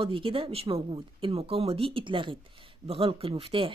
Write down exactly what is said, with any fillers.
فاضي كده مش موجود، المقاومة دي اتلغت بغلق المفتاح